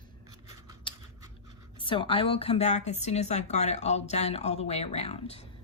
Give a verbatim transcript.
So I will come back as soon as I've got it all done all the way around.